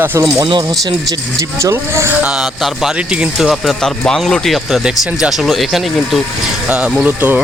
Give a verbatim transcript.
আসলে মনোয়ার হোসেন যে ডিপজল তার বাড়িটি কিন্তু আপনারা তার বাংলোটি আপনারা দেখছেন যে আসলে এখানে কিন্তু মূলত